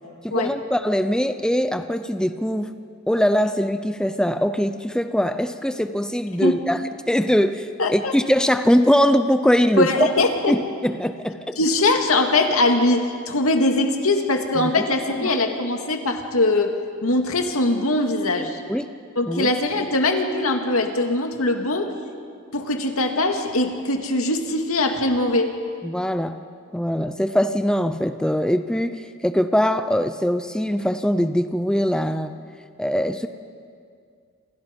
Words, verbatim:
Tu Oui. commences par l'aimer et après tu découvres, oh là là, c'est lui qui fait ça. Ok, tu fais quoi? Est-ce que c'est possible de d'arrêter de et tu cherches à comprendre pourquoi il le fait? Ouais. Tu cherches en fait à lui trouver des excuses parce qu'en fait la série elle a commencé par te montrer son bon visage. Oui, Donc la oui, série elle te manipule un peu, elle te montre le bon pour que tu t'attaches et que tu justifies après le mauvais. voilà, voilà. C'est fascinant en fait. Euh, Et puis quelque part, euh, c'est aussi une façon de découvrir la, euh, ce